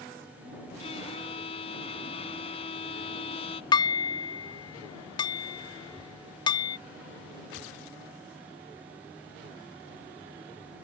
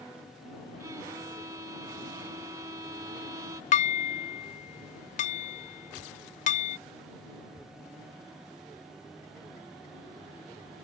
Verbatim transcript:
(no speech)